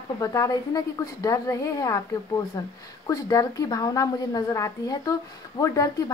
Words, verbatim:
आपको बता रही थी ना कि कुछ डर रहे हैं आपके पर्सन, कुछ डर की भावना मुझे नज़र आती है। तो वो डर की